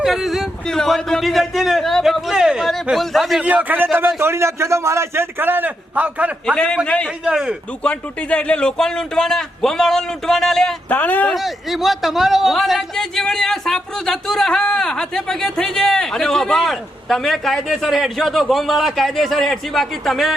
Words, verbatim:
કરે છે તું કોઈ તૂટી જતી ને એટલે મારી ભૂલ થઈ વિડિયો ખડે તમે તોડી નાખજો તો મારા શેઠ ખરા ને હાવ ખર એટલે એમ નહીં દુકાન તૂટી જાય એટલે લોકોને લૂંટવાના ગોમાળો લૂંટવાના લે તાણે ઈ મો તમારો રાજ્ય જીવણી આ સાપરું જતું રહા હાથે પગે થઈ જાય અને ઓબાળ તમે કાયદેસર હેડજો તો ગોમવાળા કાયદેસર હેડસી બાકી તમે